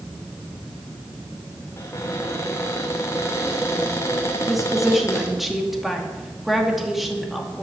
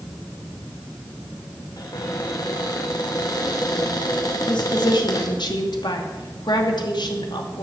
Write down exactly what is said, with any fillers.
This position is achieved by gravitation upward.